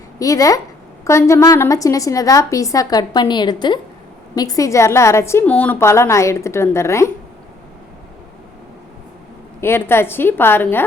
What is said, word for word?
இதை கொஞ்சமாக நம்ம சின்ன சின்னதாக பீஸாக கட் பண்ணி எடுத்து மிக்ஸி ஜாரில் அரைச்சி மூணு பழம் நான் எடுத்துகிட்டு வந்துடுறேன். எடுத்தாச்சு பாருங்கள்.